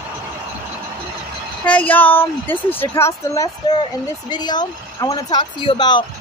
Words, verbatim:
Hey y'all, this is Jocasta Lester. In this video, I want to talk to you about